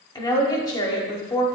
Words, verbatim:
An elegant chariot with four